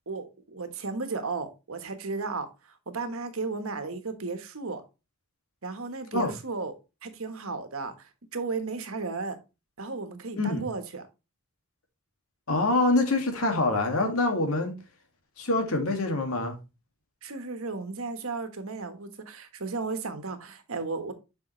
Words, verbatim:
我我前不久我才知道，我爸妈给我买了一个别墅，然后那个别哦，墅还挺好的，周围没啥人，然后我们可以搬过嗯，去。哦，那真是太好了。然后，那我们需要准备些什么吗？是是是，我们现在需要准备点物资。首先，我想到，哎，我我